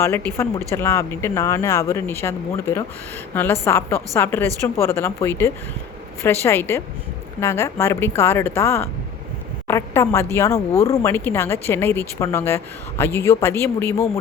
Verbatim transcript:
காலைல டிஃபன் முடிச்சிடலாம் அப்படின்ட்டு நான் அவர் நிஷாந்த் மூணு பேரும் நல்லா சாப்பிட்டோம். சாப்பிட்டு ரெஸ்ட் ரூம் போகிறதெல்லாம் போயிட்டு ஃப்ரெஷ் ஆகிட்டு நாங்கள் மறுபடியும் கார் எடுத்தால் கரெக்டாக மதியானம் ஒரு மணிக்கு நாங்கள் சென்னை ரீச் பண்ணோங்க. ஐயோ பதிய முடியுமோ